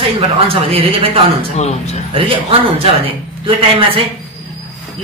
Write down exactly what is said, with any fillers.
inverter on छ भने relay पनि त अन हुन्छ रिले अन हुन्छ भने त्यो टाइममा चाहिँ